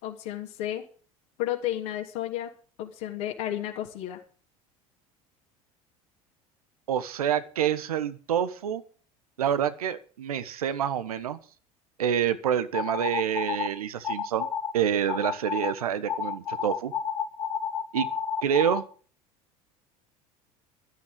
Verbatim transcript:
Opción C, proteína de soya. Opción D, harina cocida. O sea, ¿qué es el tofu? La verdad que me sé más o menos eh, por el tema de Lisa Simpson, eh, de la serie esa, ella come mucho tofu. Y creo